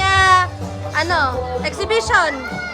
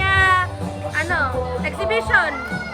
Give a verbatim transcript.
Ano, exhibition.